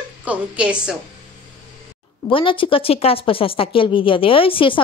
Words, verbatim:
con queso. Bueno chicos, chicas, pues hasta aquí el vídeo de hoy. Si os ha